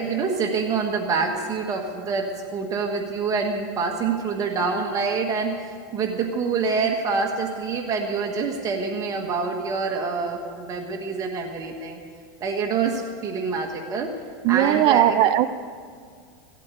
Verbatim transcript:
you know, sitting on the back seat of the scooter with you and passing through the downlight and with the cool air, fast asleep, and you were just telling me about your uh, memories and everything. Like, it was feeling magical. And Yeah, like, I,